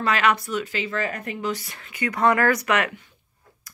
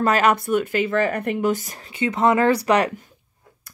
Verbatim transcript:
My absolute favorite, I think most couponers, but